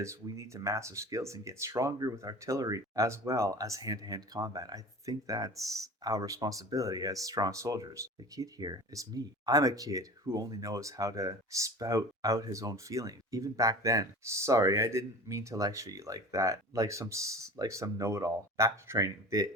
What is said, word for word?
We need to master skills and get stronger with artillery as well as hand-to-hand combat. I think that's our responsibility as strong soldiers. The kid here is me. I'm a kid who only knows how to spout out his own feelings. Even back then. Sorry, I didn't mean to lecture you like that, like some like some know-it-all. Back to training. The